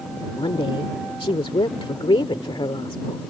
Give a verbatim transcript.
One day she was whipped for grieving for her lost pony.